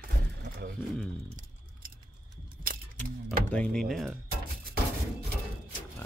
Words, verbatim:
Hmm. Ang thing ni na.